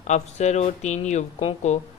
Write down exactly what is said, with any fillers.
अफसर और तीन युवकों को